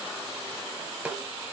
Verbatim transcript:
(no speech)